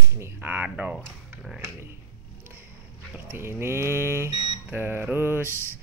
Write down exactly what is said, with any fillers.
ini, aduh, nah ini seperti ini. Terus